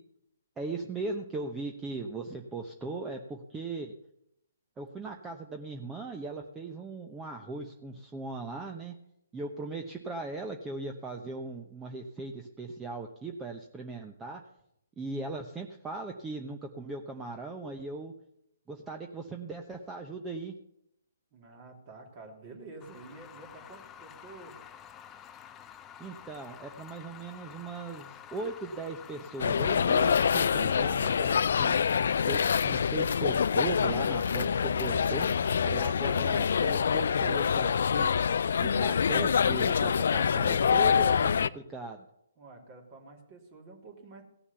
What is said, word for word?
é isso mesmo que eu vi que você postou, é porque eu fui na casa da minha irmã e ela fez um, um arroz com suã lá, né? E eu prometi para ela que eu ia fazer um- uma receita especial aqui para ela experimentar. E ela sempre fala que nunca comeu camarão, aí eu gostaria que você me desse essa ajuda aí. Ah, tá, cara, beleza. E é, e é pra quantas pessoas? Então, é para mais ou menos umas oito, dez pessoas. Não sei se ficou preso lá na foto que eu postei. E agora na entrega eu falei que ela tinha um acesso e é complicado. Ué, cara, para mais pessoas é um pouquinho mais